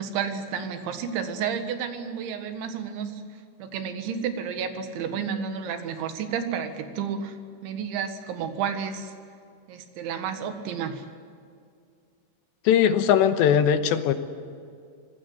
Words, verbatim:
cuales están mejorcitas. O sea, yo también voy a ver más o menos lo que me dijiste, pero ya pues te lo voy mandando las mejorcitas para que tú me digas como cuál es este, la más óptima. Sí, justamente, de hecho, pues